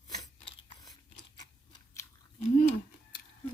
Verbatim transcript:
อืม